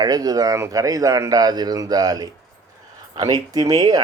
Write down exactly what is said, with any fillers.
அழகுதான் கரை தாண்டாதிருந்தாலே. அனைத்துமே